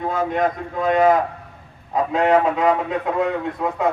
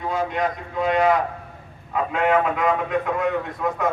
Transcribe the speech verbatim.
किंवा मी असेल किंवा या आपल्या या मंडळामधले सर्व विश्वस्त